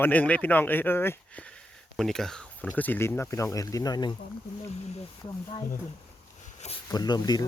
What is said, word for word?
อันหนึ่งเลยพี่น้องเอ้ยเอ้ยวันนี้ก็ฝนก็สีลิ้นนะพี่น้องเอ้ยลิ้นน้อยหนึ่งฝนเริ่มลิ้น